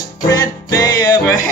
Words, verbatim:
Red Bay ever had.